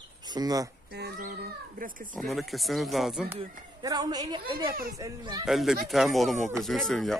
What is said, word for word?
Şunlar. Evet doğru. Biraz keseceğiz. Onları kesmemiz lazım. Ya onu elle, elle yaparız elle. Elle biter mi oğlum o gözünü seveyim ya.